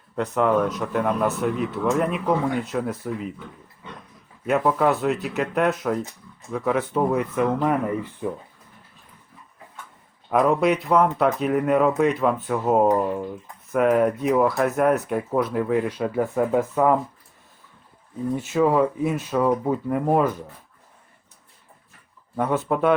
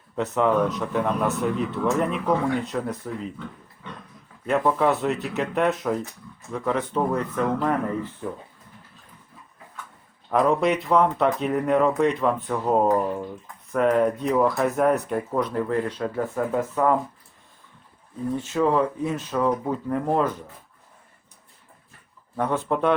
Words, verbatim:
писали, що ти нам насовітував. Я нікому нічого не совітую. Я показую тільки те, що використовується у мене і все. А робить вам так, і не робить вам цього, це діло хазяйське, і кожен вирішить для себе сам. І нічого іншого бути не може. На господарстві